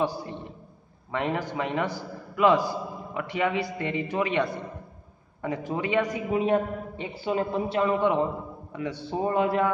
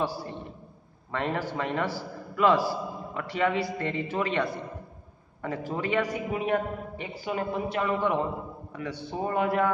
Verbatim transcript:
plus थी minus minus plus अठावीस तेरी चौरासी અને ચોર્યાસી ગુણ્યા એકસો ને પંચાણું કરો એટલે સોળ હજાર